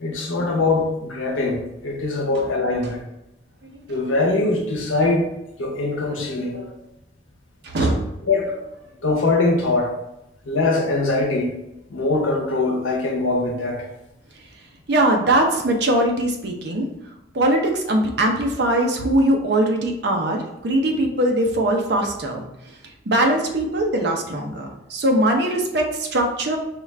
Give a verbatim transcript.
It's not about grabbing, it is about alignment. Your values decide your income ceiling. But comforting thought, less anxiety, more control, I can work with that. Yeah, that's maturity speaking. Politics ampl- amplifies who you already are. Greedy people, they fall faster. Balanced people, they last longer. So, money respects structure,